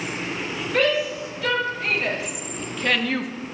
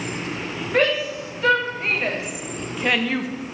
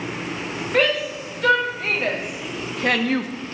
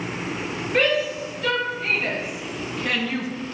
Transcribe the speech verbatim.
Mister Penis, can you